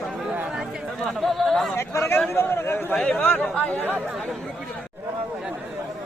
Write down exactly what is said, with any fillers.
একবার